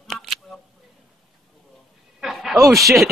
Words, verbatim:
Oh shit!